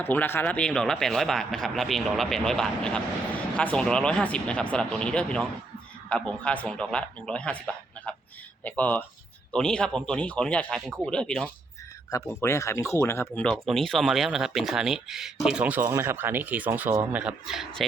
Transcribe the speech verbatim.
ผมราคารับเองดอกละแปดร้อยบาทนะครับรับเองดอกละแปดร้อยบาทนะครับค่าส่งดอกละหนึ่งร้อยห้าสิบนะครับสำหรับตัวนี้เด้อพี่น้องครับผมค่าส่งดอกละหนึ่งร้อยห้าสิบบาทนะครับแล้วก็ตัวนี้ครับผมตัวนี้ขออนุญาตขายเป็นคู่เด้อพี่น้องครับผมขออนุญาตขายเป็นคู่นะครับผมดอกตัวนี้ซ่อมมาแล้วนะครับเป็นคานี้ เค สองสิบสอง นะครับคานี้ เค สองสิบสอง นะครับใช้